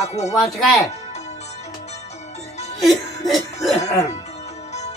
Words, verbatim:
Aku was guys.